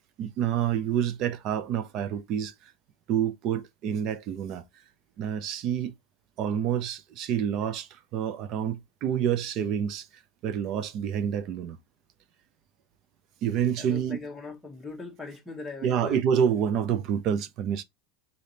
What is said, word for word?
uh, used that half now five rupees to put in that Luna. Now she almost she lost her around two years savings were lost behind that Luna. That was like Eventually, a, one of the brutal punishment that I've yeah, ever. it was a, one of the brutal punish.